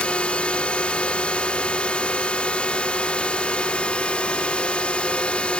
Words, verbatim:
(no speech)